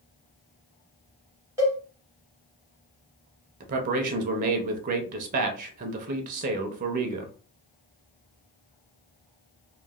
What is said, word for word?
The preparations were made with great dispatch, and the fleet sailed for Riga.